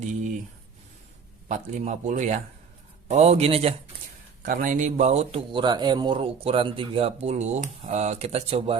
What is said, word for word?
di empat lima puluh ya. Oh gini aja, karena ini baut ukuran eh mur ukuran tiga puluh, uh, kita coba